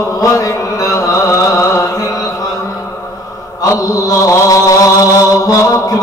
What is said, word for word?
ولله الحمد. الله أكبر.